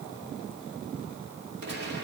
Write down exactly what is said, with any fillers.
(no speech)